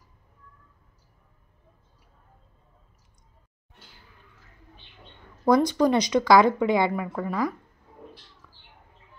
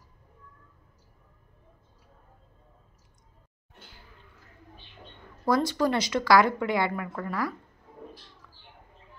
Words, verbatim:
ಒಂದು ಸ್ಪೂನಷ್ಟು ಖಾರದ ಪುಡಿ ಆ್ಯಡ್ ಮಾಡ್ಕೊಳ್ಳೋಣ.